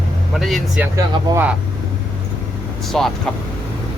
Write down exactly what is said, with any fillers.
มันได้ยินเสียงเครื่องครับเพราะว่าสอดครับ